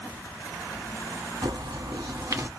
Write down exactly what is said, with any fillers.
(no speech)